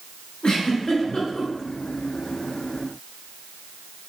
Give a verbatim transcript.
(no speech)